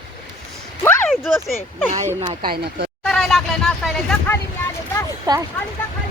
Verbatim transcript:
जोश आहे. नाही नाही काय नाही करायला लागलाय नाचायला. जा खाली, मी आले. जा खाली, जा खाली.